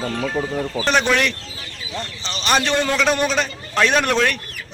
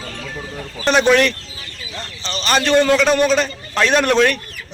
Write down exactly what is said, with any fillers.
കോഴി അഞ്ചു കോഴി നോക്കട്ടെ നോക്കട്ടെ ഇതാണല്ലോ കോഴി.